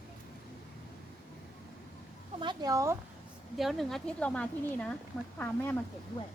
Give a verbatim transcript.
พ่อมัดเดี๋ยวเดี๋ยวหนึ่งอาทิตย์เรามาที่นี่นะมาพาแม่มาเก็บด้วย